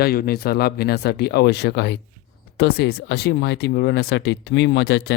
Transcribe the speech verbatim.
या योजनेचा लाभ घेण्यासाठी आवश्यक आहेत। तसेच अशी माहिती मिळवण्यासाठी तुम्ही माझ्या चॅनल